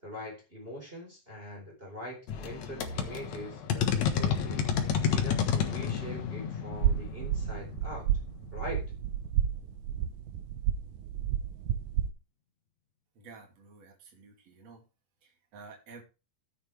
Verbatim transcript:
the right emotions, and the right mental images consistently, enough to reshape it from the inside out, right? Yeah, bro, absolutely. You know, uh,